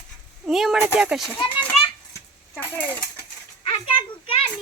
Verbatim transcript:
ನೀ ಮಾಡತ್ತೀಯ ಆಕಾಶ